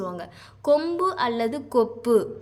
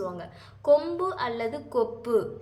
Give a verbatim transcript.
கொம்பு அல்லது கொப்பு